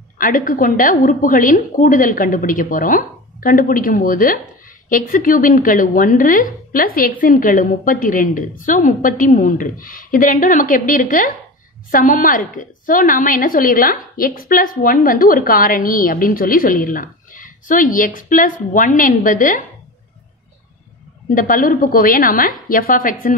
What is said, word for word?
அடுக்கு கொண்ட உறுப்புகளின் கூடுதல் கண்டுபிடிக்க போறோம். கண்டுபிடிக்கும் போது எக்ஸ் கியூபின் கெழு ஒன்று பிளஸ் எக்ஸின் கெழு முப்பத்தி ரெண்டு, ஸோ முப்பத்தி மூன்று. இது ரெண்டும் நமக்கு எப்படி இருக்கு? சமமா இருக்கு. ஸோ நாம என்ன சொல்லிடலாம்? எக்ஸ் பிளஸ் ஒன் வந்து ஒரு காரணி அப்படின்னு சொல்லி சொல்லிடலாம். ஸோ எக்ஸ் பிளஸ் ஒன் என்பது இந்த பல்லுறுப்புக்கோவையை நாம எஃப் ஆஃப் எக்ஸ்